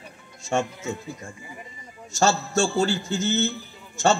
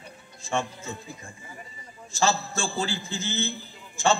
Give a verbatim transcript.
শব্দ ঠিক আছে, শব্দ করি ফিরি, শব্দ